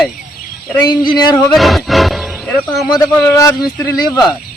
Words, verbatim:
এরা ইঞ্জিনিয়ার হবে না, এরা তো আমাদের পাড়ার রাজমিস্ত্রি লেবার।